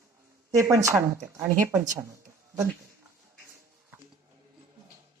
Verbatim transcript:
ते पण छान होतात आणि हे पण छान होतं. बंद